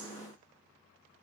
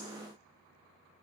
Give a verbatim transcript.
(no speech)